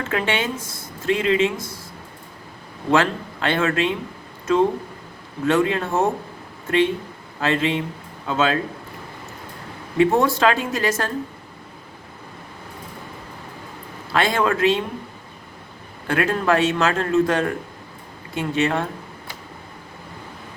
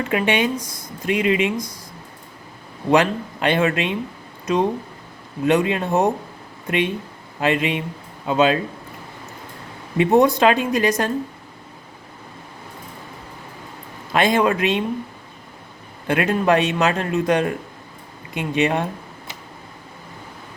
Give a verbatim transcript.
contains three readings. One, I have a dream. Two, glory and hope. Three, I dream a world. Before starting the lesson, I have a dream, written by Martin Luther King Junior